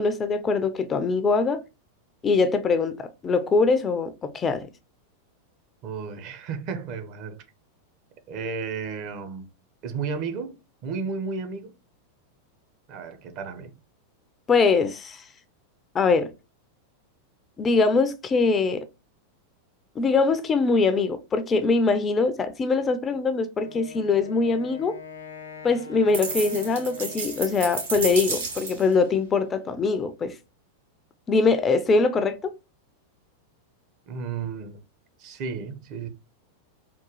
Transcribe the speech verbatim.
no estás de acuerdo que tu amigo haga y ella te pregunta, ¿lo cubres o, o qué haces? Uy, muy mal. Eh, um, ¿es muy amigo? Muy, muy, muy amigo. A ver, ¿qué tan amigo? Pues, a ver, digamos que, digamos que muy amigo, porque me imagino, o sea, si me lo estás preguntando es porque si no es muy amigo, pues me imagino que dices, ah, no, pues sí, o sea, pues le digo, porque pues no te importa tu amigo, pues dime, ¿estoy en lo correcto? Mm, sí, sí,